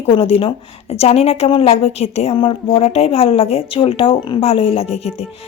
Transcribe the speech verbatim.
কোনোদিনও। জানি না কেমন লাগবে খেতে, আমার বড়াটাই ভালো লাগে, ঝোলটাও ভালোই লাগে খেতে।